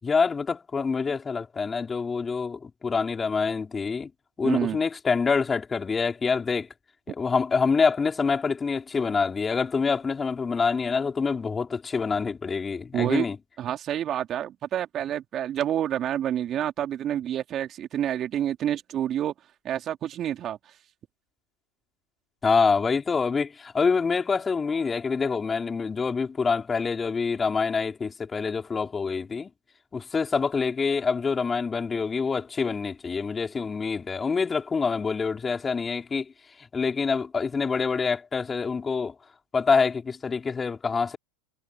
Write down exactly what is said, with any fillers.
यार मतलब क- मुझे ऐसा लगता है ना, जो वो जो पुरानी रामायण थी, उन हम्म। उसने एक स्टैंडर्ड सेट कर दिया है कि यार देख, वो हम हमने अपने समय पर इतनी अच्छी बना दी है, अगर तुम्हें अपने समय पर बनानी है ना तो तुम्हें बहुत अच्छी बनानी पड़ेगी, है कि वही। नहीं? हाँ सही बात है यार। पता है पहले, पहले जब वो रामायण बनी थी ना, तब इतने वीएफएक्स, इतने एडिटिंग, इतने स्टूडियो, ऐसा कुछ नहीं था। हाँ वही तो। अभी अभी मेरे को ऐसा उम्मीद है, क्योंकि देखो मैंने जो अभी पुरान पहले जो अभी रामायण आई थी, इससे पहले जो फ्लॉप हो गई थी, उससे सबक लेके अब जो रामायण बन रही होगी वो अच्छी बननी चाहिए, मुझे ऐसी उम्मीद है। उम्मीद रखूंगा मैं बॉलीवुड से, ऐसा नहीं है कि, लेकिन अब इतने बड़े बड़े एक्टर्स हैं, उनको पता है कि किस तरीके से कहाँ से